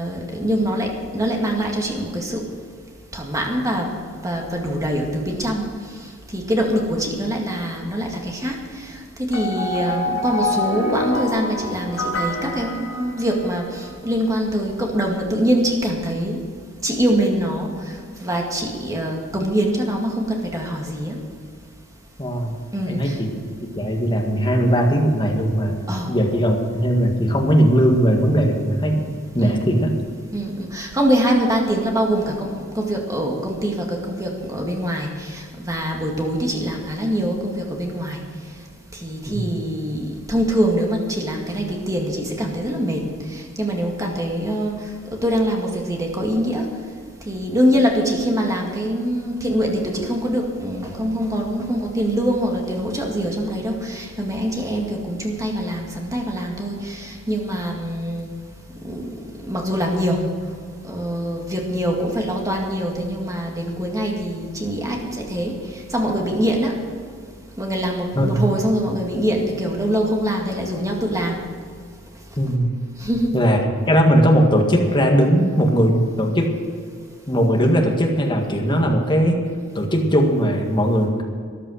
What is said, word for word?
nhưng nó lại nó lại mang lại cho chị một cái sự thỏa mãn và và, và đủ đầy ở từ bên trong, thì cái động lực của chị nó lại là nó lại là cái khác. Thế thì qua một số quãng thời gian mà chị làm thì chị thấy các cái việc mà liên quan tới cộng đồng là tự nhiên chị cảm thấy chị yêu mến nó và chị uh, cống hiến cho nó mà không cần phải đòi hỏi gì á. Wow, ừ. Em thấy chị, chị chạy đi làm hai mươi ba tiếng một ngày luôn mà oh. giờ chị còn thêm là chị không có nhận lương về vấn đề này, em thấy nản thiệt á. Ừ. Không, về hai mươi ba tiếng là bao gồm cả công, công việc ở công ty và cái công việc ở bên ngoài, và buổi tối thì chị làm khá là nhiều công việc ở bên ngoài. Thì, thì thông thường nếu mà chỉ làm cái này vì tiền thì chị sẽ cảm thấy rất là mệt, nhưng mà nếu cảm thấy uh, tôi đang làm một việc gì đấy có ý nghĩa thì đương nhiên là tụi chị khi mà làm cái thiện nguyện thì tụi chị không có được không không có không có tiền lương hoặc là tiền hỗ trợ gì ở trong đấy đâu, và mấy anh chị em kiểu cùng chung tay và làm, sắn tay và làm thôi. Nhưng mà mặc dù làm nhiều, uh, việc nhiều cũng phải lo toan nhiều, thế nhưng mà đến cuối ngày thì chị nghĩ ai cũng sẽ thế. Xong mọi người bị nghiện á, mọi người làm một, một hồi xong rồi mọi người bị nghiện thì kiểu lâu lâu không làm thì lại rủ nhau tự làm. Ừ. Là cái đó mình có một tổ chức ra đứng, một người tổ chức, một người đứng ra tổ chức, hay là kiểu nó là một cái tổ chức chung mà mọi người